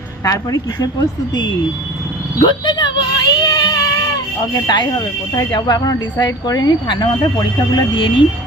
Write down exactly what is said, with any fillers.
তারপরে কিসের প্রস্তুতি? ঘুরতে যাবো। ওকে, তাই হবে। কোথায় যাবো এখনো ডিসাইড করিনি, ঠান্ডা মাথায় পরীক্ষাগুলো দিয়ে নিই।